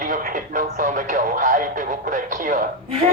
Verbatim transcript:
Não somba aqui, ó. O raio pegou por aqui, ó.